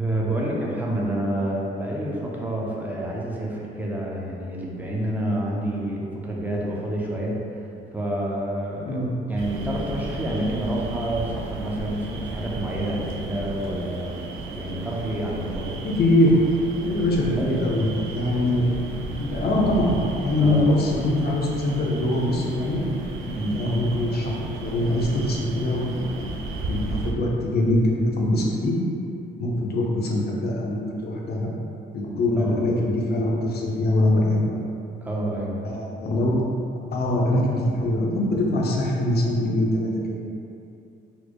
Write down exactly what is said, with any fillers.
أه، بقول لك يا محمد، انا بقالي فتره ف- عايز اسافر كده، يعني بما ان انا عندي الفتره الجايه تبقى فاضي شويه. ف يعني تعرف ترشح لي اماكن اروحها سفر مثلا في حاجات معينه نسيتها، ولا يعني تعرف ايه عن الموضوع ده؟ أكيد يا باشا، ده حقيقي أوي يعني. آه طبعا أنا بص، أنت عاوز تسافر جوه مصر يعني. مم. أنا ممكن أشرح لك لو أنت عايز تفصل فيها وتاخد وقت جميل جدا تنبسط فيه. ممكن تروح مثلا غردقة، ممكن تروح دهب، الجونة، اه. الأماكن دي فعلا تفصل فيها وروقان بقى. اه، ايوه. لو اه الأماكن دي حلوة أوي، ممكن تطلع الساحل مثلا يومين ثلاثة كده.